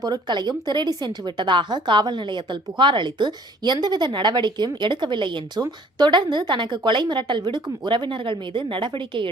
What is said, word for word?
பொருட்களையும் திருடி சென்று விட்டதாக காவல் நிலையத்தில் புகார் அளித்து எந்தவித நடவடிக்கையும் எடுக்கவில்லை என்றும் தொடர்ந்து தனக்கு கொலை மிரட்டல் விடுக்கும் உறவினர்கள் மீது நடவடிக்கை